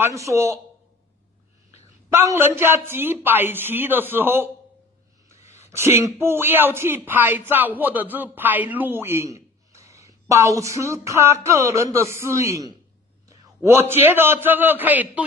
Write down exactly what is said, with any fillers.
传说，当人家举摆旗的时候，请不要去拍照或者是拍录影，保持他个人的私隐。我觉得这个可以对